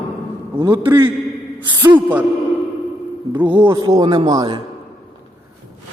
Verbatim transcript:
Внутрі супер! Другого слова немає.